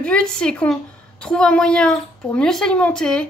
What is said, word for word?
Le but, c'est qu'on trouve un moyen pour mieux s'alimenter,